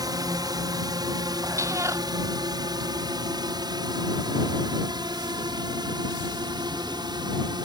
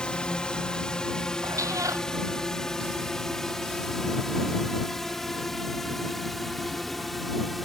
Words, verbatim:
(no speech)